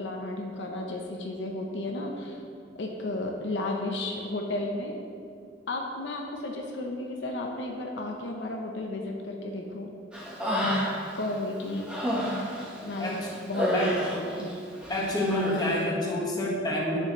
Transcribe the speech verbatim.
लाना ढमकाना जैसी चीज़ें होती है ना एक लैविश होटल में, आप मैं आपको सजेस्ट करूँगी कि सर आप ना एक बार आके हमारा होटल विजिट करके देखो। आप कहोगे कि नाइस, बहुत बढ़िया होटल है। एक्चुअल में क्या है, बच्चों से टाइम